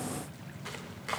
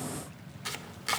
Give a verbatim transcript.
(no speech)